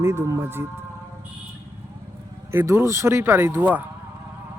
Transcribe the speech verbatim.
হামিদুম মাজিদ। এই দুরূদ শরীফ আর এই দোয়া